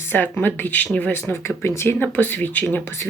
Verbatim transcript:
ес і ек медичні висновки, пенсійне посвідчення, посвідчення